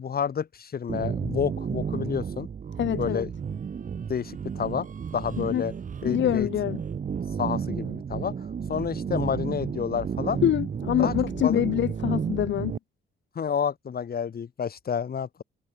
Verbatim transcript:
buharda pişirme, wok, wok'u biliyorsun. Evet Böyle evet. değişik bir tava. Daha Hı hı. böyle Biliyorum Beyblade biliyorum. sahası gibi bir tava. Sonra işte marine ediyorlar falan. Hı, Daha Anlatmak çok için balık Beyblade sahası demen. o aklıma geldi ilk başta. Ne yapalım?